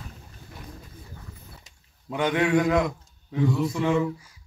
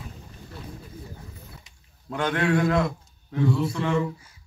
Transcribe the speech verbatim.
మరి అదేవిధంగా మీరు చూస్తున్నారు